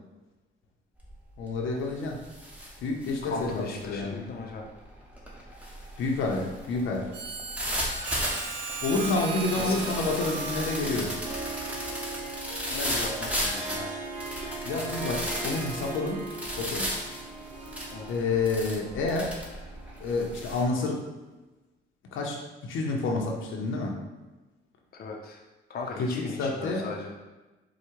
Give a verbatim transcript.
Onları yakalayacaksın. Büyük Beşiktaş yapmıştır yani. Büyük ayak, büyük ayak. Olursa ama bir zaman olursa ama bakalım dinlere geliyor. Ya bir bak, onu hesapladım. Bakalım. Ee, eğer e, işte Al-Nassr kaç iki yüz bin forma satmış dedin değil mi? Evet. Kanka iki bin sadece.